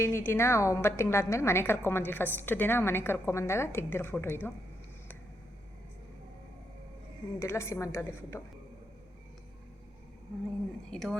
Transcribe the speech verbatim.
ಈ ದಿನ ಒಂಬತ್ತು ತಿಂಗಳಾದ್ಮೇಲೆ ಮನೆ ಕರ್ಕೊಂಬಂದ್ವಿ. ಫಸ್ಟ್ ದಿನ ಮನೆ ಕರ್ಕೊಂಬಂದಾಗ ತೆಗ್ದಿರೋ ಫೋಟೋ ಇದು. ಇದೆಲ್ಲ ಸೀಮಂತದೇ ಫೋಟೋ. ಇದು